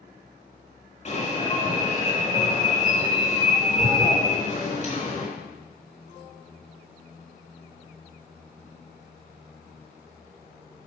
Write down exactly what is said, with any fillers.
(no speech)